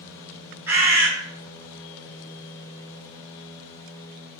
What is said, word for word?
(no speech)